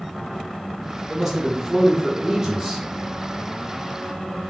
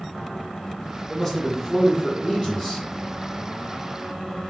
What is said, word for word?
It must have been floating for ages.